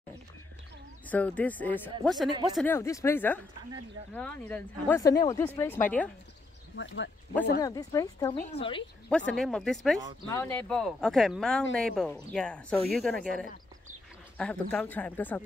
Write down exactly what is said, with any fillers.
So this is what's the name? What's the name of this place? Huh? What's the name of this place, my dear? What, what, What's what? the name of this place? Tell me. Sorry? What's the name of this place? Mount Nebo. Okay, Mount Nebo. Yeah, so you're gonna get it. I have to gao chai because I'll